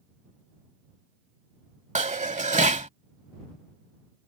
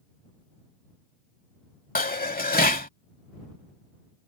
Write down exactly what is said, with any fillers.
(no speech)